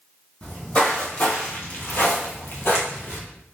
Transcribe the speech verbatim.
(no speech)